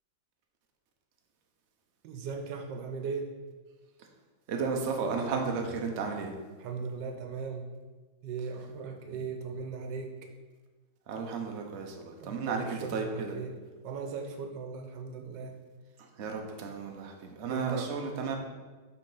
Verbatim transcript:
ازيك يا احمد عامل ايه؟ ايه ده يا مصطفى، انا الحمد لله بخير. انت عامل ايه؟ الحمد لله تمام. ايه اخبارك ايه؟ طمنا عليك. انا الحمد لله كويس والله. طمنا اخبار عليك، انت الشغل طيب عامل كده؟ ايه؟ وانا زي الفل والله الحمد لله. يا رب تمام والله يا حبيبي، انا انت الشغل تمام.